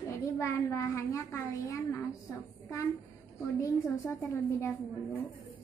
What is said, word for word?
Jadi bahan-bahannya kalian masukkan puding susu terlebih dahulu.